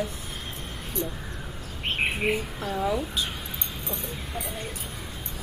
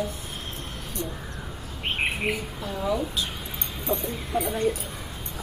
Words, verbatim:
No. Out. Okay.